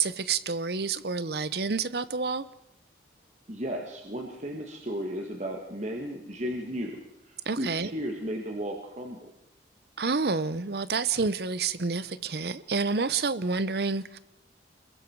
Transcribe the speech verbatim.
Specific stories or legends about the wall? Yes, one famous story is about Meng Jianyu, whose Okay. tears made the wall crumble. Oh, well, that seems really significant. And I'm also wondering